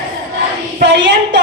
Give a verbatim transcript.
पर्यंत